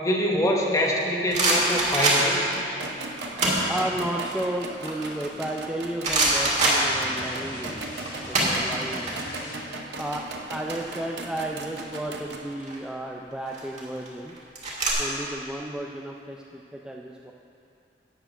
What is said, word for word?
Will you watch Test cricket match of final? I'm not so cool. If I'll tell you from watching and learning it, uh, as I said, I just watched the uh, batting version. Only the one version of Test cricket I just watched.